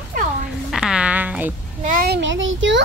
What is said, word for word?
Rồi. À. Đây mẹ đi trước.